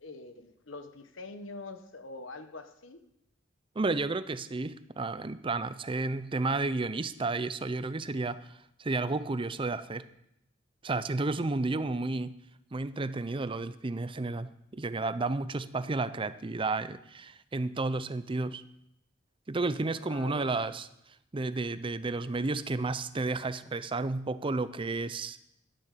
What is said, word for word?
eh, los diseños o algo así? Hombre, yo creo que sí. Ah, en plan, hacer en tema de guionista y eso, yo creo que sería, sería algo curioso de hacer. O sea, siento que es un mundillo como muy, muy entretenido lo del cine en general y que da, da mucho espacio a la creatividad eh, en todos los sentidos. Siento que el cine es como uno de las de, de- de- de los medios que más te deja expresar un poco lo que es.